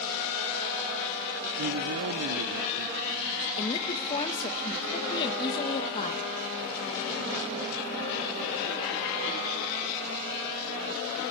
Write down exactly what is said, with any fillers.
In liquid form, so it can quickly and easily apply.